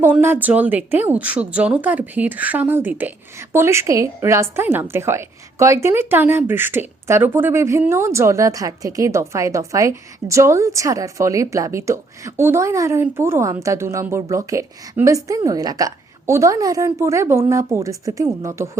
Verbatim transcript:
বন্যার জল দেখতে উৎসুক জনতার ভিড় সামাল দিতে পুলিশকে রাস্তায় নামতে হয়। কয়েকদিনের টানা বৃষ্টি, তার উপরে বিভিন্ন জলাধার থেকে দফায় দফায় জল ছাড়ার ফলে প্লাবিত উদয়নারায়ণপুর ও আমতা দু নম্বর ব্লকের বিস্তীর্ণ এলাকা। উদয়নারায়ণপুরে বন্যা পরিস্থিতি উন্নত